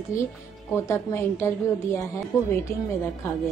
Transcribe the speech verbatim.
कोटक में इंटरव्यू दिया है, वो वेटिंग में रखा गया।